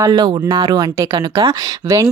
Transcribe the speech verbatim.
ఉన్నారు అంటే కనుక వెంటనే